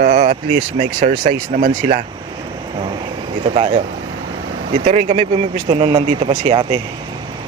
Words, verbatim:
Uh, at least may exercise naman sila. Uh, dito tayo. Dito rin kami pumipisto nung nandito pa si ate.